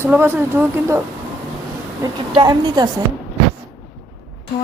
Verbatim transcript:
ষোলো বছর কিন্তু একটু টাইম নিতেছে।